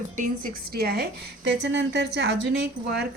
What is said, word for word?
Fifteen sixty आहे. त्याच्यानंतरचं अजून एक वर्क